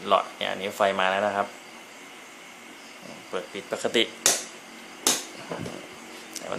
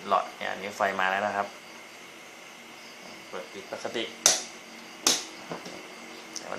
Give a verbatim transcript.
หลอดเนี่ยอันนี้ไฟมาแล้วนะครับเปิดปิดปกติ